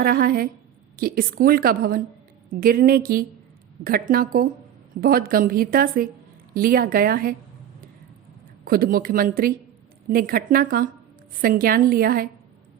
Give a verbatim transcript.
रहा है कि स्कूल का भवन गिरने की घटना को बहुत गंभीरता से लिया गया है। खुद मुख्यमंत्री ने घटना का संज्ञान लिया है